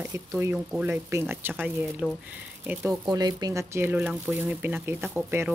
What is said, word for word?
Ito yung kulay pink at saka yellow. Ito kulay pink at yellow lang po yung ipinakita ko, pero